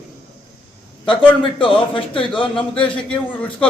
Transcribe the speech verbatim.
ತಗೊಂಡ್ಬಿಟ್ಟು ಫಸ್ಟ್ ಇದು ನಮ್ಮ ದೇಶಕ್ಕೆ ಉಳಿಸ್ಕೋ